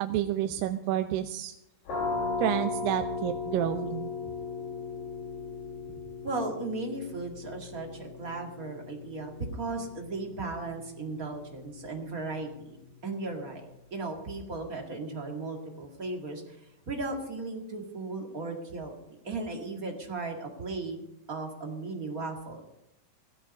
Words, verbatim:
a big reason for these trends that keep growing. Well, mini foods are such a clever idea because they balance indulgence and variety. And you're right, you know, people get to enjoy multiple flavors without feeling too full or guilty. And I even tried a plate of a mini waffle